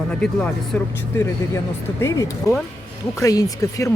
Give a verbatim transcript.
На Біглаві сорок чотири дев'яносто дев'ять. Українська фірма.